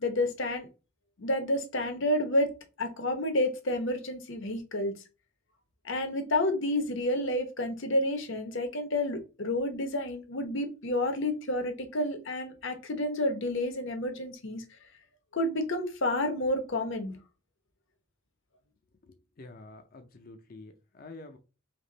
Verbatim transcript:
that the stand that the standard width accommodates the emergency vehicles. And without these real life considerations, I can tell road design would be purely theoretical, and accidents or delays in emergencies could become far more common. Yeah, absolutely. I have.